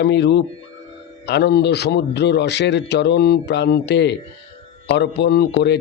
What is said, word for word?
আমি রূপ আনন্দ সমুদ্র রসের চরণ প্রান্তে অর্পণ করে